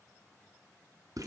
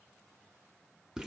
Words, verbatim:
(no speech)